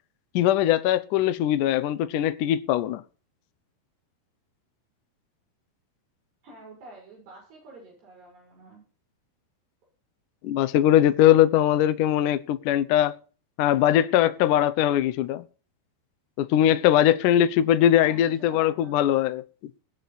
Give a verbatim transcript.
কিভাবে যাতায়াত করলে সুবিধা হয়? এখন তো ট্রেনের টিকিট পাবো না। হ্যাঁ ওটাই, ওই বাসে করে যেতে হবে আমার মনে হয়। বাসে করে যেতে হলে তো আমাদেরকে মনে হয় একটু প্ল্যানটা, হ্যাঁ বাজেটটাও একটা বাড়াতে হবে কিছুটা। তো তুমি একটা বাজেট ফ্রেন্ডলি ট্রিপের যদি আইডিয়া দিতে পারো, খুব ভালো হয়।